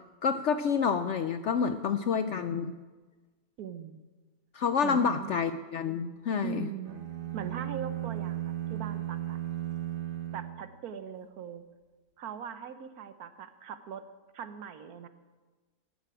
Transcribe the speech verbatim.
ก็ก็พี่น้องอะไรเงี้ยก็เหมือนต้องช่วยกันจริงเขาก็เหมือนลำบากใจเหมือนกันใช่อืมเหมือนถ้าให้ยกตัวอย่างแบบที่บ้านตักอะแบบชัดเจนเลยคือเขาอะให้พี่ชายตักอะขับรถคันใหม่เลยนะ